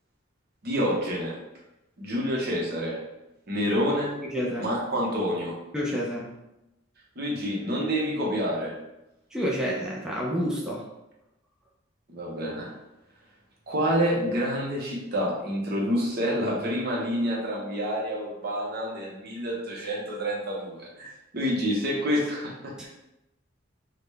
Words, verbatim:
Diogene, Giulio Cesare, Nerone, Giulio Cesare. Marco Antonio. Giulio Cesare. Luigi, non devi copiare. Giulio Cesare, fra Augusto. Va bene. Quale grande città introdusse la prima linea tranviaria urbana nel milleottocentotrentadue? Luigi, se questo...